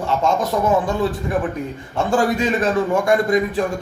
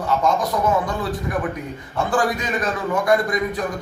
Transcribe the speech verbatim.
ఆ పాప స్వభావం అందరిలో వచ్చింది కాబట్టి అందరూ అవిధేయులుగాను లోకాన్ని ప్రేమించే